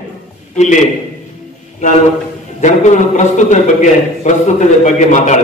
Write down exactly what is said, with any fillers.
ಇಲ್ಲಿ ನಾನು ಜನಪದ ಪ್ರಸ್ತುತ ಬಗ್ಗೆ ಪ್ರಸ್ತುತದ ಬಗ್ಗೆ ಮಾತಾಡ